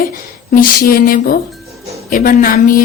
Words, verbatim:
মিশিয়ে নেব। এবার নামিয়ে